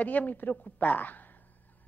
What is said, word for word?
me preocupar